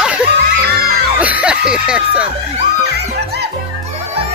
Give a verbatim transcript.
Yes, sir.